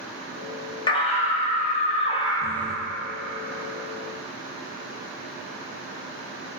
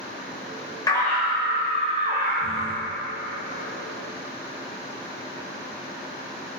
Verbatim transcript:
(no speech)